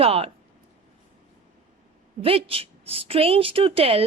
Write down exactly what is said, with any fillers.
star. Which, strange to tell,